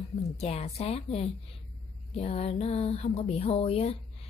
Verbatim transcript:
mình chà sát nha, cho nó không có bị hôi á.